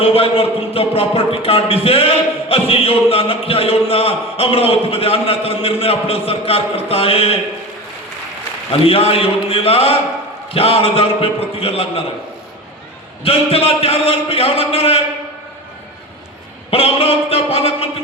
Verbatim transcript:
मोबाईलवर तुमचं property card दिसेल अशी योजना नक्ष्या योजना अमरावतीमध्ये आणण्याचा निर्णय आपलं सरकार करत आहे आणि या योजनेला चार हजार रुपये प्रति घर लागणार आहे. जनतेला चार हजार रुपये घ्यावं लागणार आहे. पण अमरावतीचा पालकमंत्री